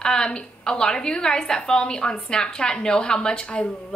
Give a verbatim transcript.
Um, a lot of you guys that follow me on Snapchat know how much I